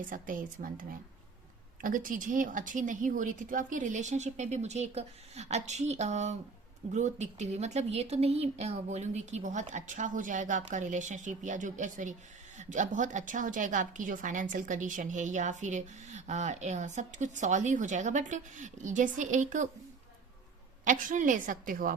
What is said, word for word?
ले सकते हैं इस मंथ में। अगर चीजें अच्छी नहीं हो रही थी तो आपकी रिलेशनशिप में भी मुझे एक अच्छी ग्रोथ दिखती हुई, मतलब ये तो नहीं बोलूंगी कि बहुत अच्छा हो जाएगा आपका रिलेशनशिप या जो सॉरी बहुत अच्छा हो जाएगा आपकी जो फाइनेंशियल कंडीशन है या फिर आ, आ, सब कुछ सॉल्व ही हो जाएगा, बट जैसे एक एक्शन ले सकते हो आप